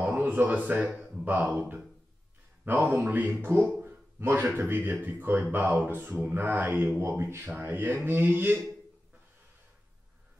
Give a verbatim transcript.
onu zove se baud. Na ovom linku možete vidjeti koji baud su najuobičajeniji.